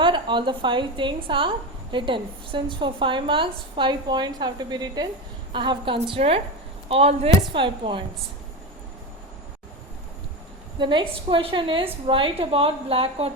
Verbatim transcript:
all the five things are written. Since for five marks, five points have to be written, I have considered all these five points. The next question is, write about black water